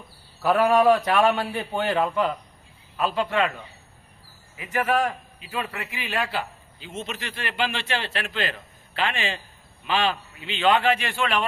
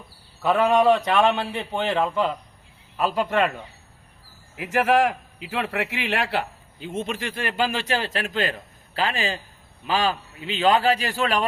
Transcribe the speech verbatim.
కరోనాలో చాలామంది పోయారు అల్ప అల్పప్రాణులు. ఇంచేత ఇటువంటి ప్రక్రియ లేక ఈ ఊపిరితిత్తుల ఇబ్బంది వచ్చే చనిపోయారు. కానీ మా ఇవి యోగా చేసేవాళ్ళు ఎవరు